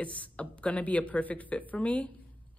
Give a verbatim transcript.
it's a, gonna be a perfect fit for me.